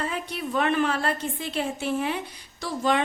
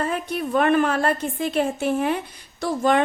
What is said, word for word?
है कि वर्णमाला किसे कहते हैं, तो वर्ण